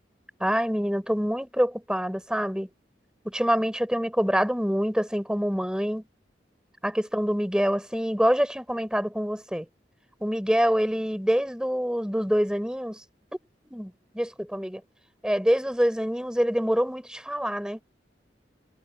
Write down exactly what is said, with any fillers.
Ai, menina, eu tô muito preocupada, sabe? Ultimamente eu tenho me cobrado muito, assim, como mãe, a questão do Miguel, assim, igual eu já tinha comentado com você. O Miguel, ele, desde os dos dois aninhos, hum, desculpa, amiga, é, desde os dois aninhos ele demorou muito de falar, né?